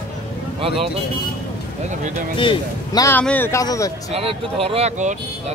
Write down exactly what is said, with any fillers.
না আমি কাজে যাচ্ছি। আর একটু ধরো এখন।